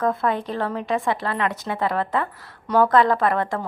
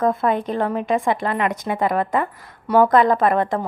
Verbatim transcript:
ఒక five kilometres అట్లా నడిచిన తర్వాత మోకాళ్ళ పర్వతం